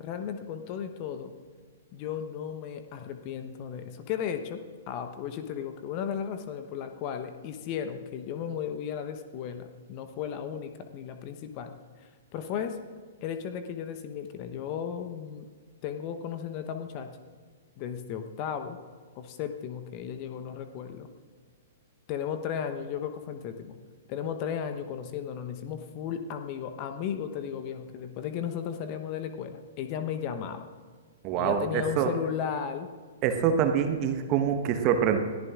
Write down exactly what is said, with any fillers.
realmente con todo y todo, yo no me arrepiento de eso. Que de hecho, aprovecho y te digo que una de las razones por las cuales hicieron que yo me moviera de escuela, no fue la única ni la principal, pero fue eso, el hecho de que yo decía, mira, yo tengo conociendo a esta muchacha desde octavo o séptimo, que ella llegó, no recuerdo. Tenemos tres años, yo creo que fue en séptimo. Tenemos tres años conociéndonos, nos hicimos full amigos. Amigos, te digo, viejo, que después de que nosotros salíamos de la escuela, ella me llamaba. Ella Wow, tenía un eso, celular. eso también es como que sorprendente.